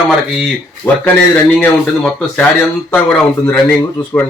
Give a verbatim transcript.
మనకి వర్క్ అనేది రన్నింగే ఉంటుంది, మొత్తం శారీ అంతా కూడా ఉంటుంది రన్నింగ్ చూసుకోండి.